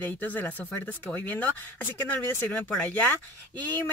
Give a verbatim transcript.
videitos de las ofertas que voy viendo. Así que no olvides seguirme por allá. Y me